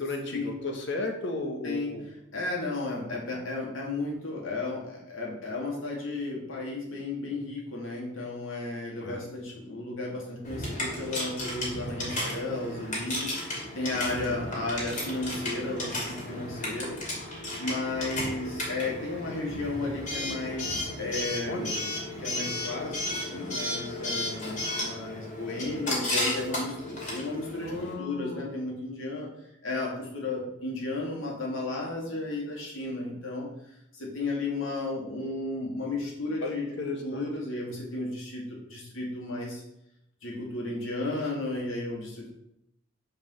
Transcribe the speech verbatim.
Do antigo, tô certo Sim. ou É, não, é é pe é é muito é um é é uma cidade país bem bem rico, né, então, eh, ele é Aham. bastante o lugar é bastante conhecido pela pelos arranha-céus ali, tem a área a área financeira, bastante financeira, mas, eh, tem uma região ali que é mais, eh, Olha. que é mais clássica, assim, mais, eh, mais boêmio, e aí é uma mistura tem uma mistura de culturas, né, tem Ah. muito indiano é a cultura indiano, ma da Malásia e da China, então, você tem ali uma um uma mistura Olha que de de culturas, interessante. e aí você tem o distrito distrito mais de cultura indiana, e aí o distrito